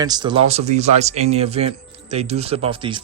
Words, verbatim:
The loss of these lights in the event they do slip off these